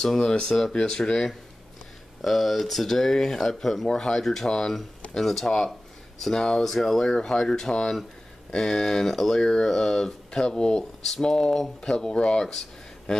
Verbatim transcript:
Something that I set up yesterday. Uh, today I put more Hydroton in the top, so now it's got a layer of Hydroton and a layer of pebble, small pebble rocks, and